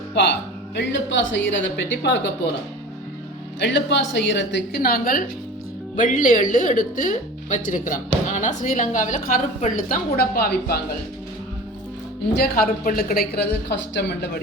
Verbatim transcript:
பா எள்ளுப்பா செய்கிறத பற்றி பார்க்க போகிறோம். எள்ளுப்பா செய்கிறதுக்கு நாங்கள் வெள்ளை எள்ளு எடுத்து வச்சிருக்கிறோம். ஆனால் ஸ்ரீலங்காவில் கருப்பெள்ளு தான் கூட பாவிப்பாங்க. இங்கே கருப்பெள்ளு கிடைக்கிறது கஷ்டம் என்றபடி